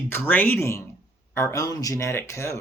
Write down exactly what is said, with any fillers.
degrading our own genetic code.